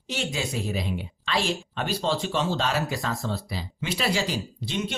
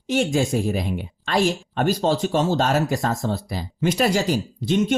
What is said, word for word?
एक जैसे ही रहेंगे। आइए अब इस पॉलिसी को हम उदाहरण के साथ समझते हैं। मिस्टर जतिन, जिनकी